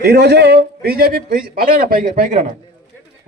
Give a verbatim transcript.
ఈ రోజు బీజేపీ బలైన పైకి పైకి రానా